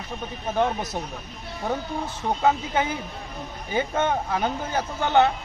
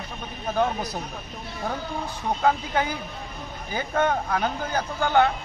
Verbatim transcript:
राष्ट्रपती पदावर बसवलं, परंतु शोकांती काही एक आनंद याचा झाला